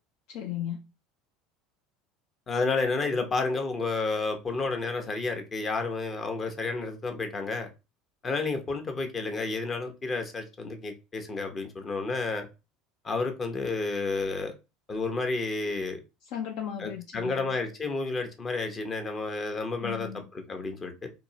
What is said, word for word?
சரிங்க. அதனால என்னன்னா, இதில பாருங்க உங்க பொண்ணோட நேரம் சரியா இருக்கு. யாரும் அவங்க சரியான நேரத்துக்கு தான் போயிட்டாங்க. அதனால நீங்க பொண்ணுட்ட போய் கேளுங்க. எதுனாலும் தீர விசாரிச்சுட்டு வந்து கே பேசுங்க அப்படின்னு சொன்னோனே, அவருக்கு வந்து அது ஒரு மாரி சங்கட்டமா அ போயிடுச்சுங்களா? சங்கடமாயிருச்சு. மூஞ்சில அடிச்ச மாரி ஆயிருச்சு. என்ன நம்ம நம்ம மேல தான் ம். தப்பு இருக்கு அப்படின்னு சொல்லிட்டு.